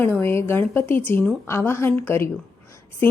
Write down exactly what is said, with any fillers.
ગણોએ ગણપતિજીનું આવાહન કર્યું.